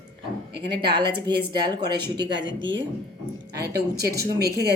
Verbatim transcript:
এখানে ডাল আছে, ভেজ ডাল, কড়াইশুঁটি, গাজর দিয়ে। আর একটা উচ্ছের সঙ্গে মেখে গেছে।